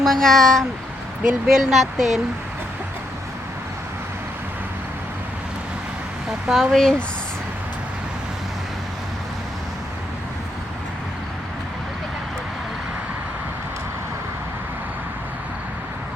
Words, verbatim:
Mga bilbil natin, papawis.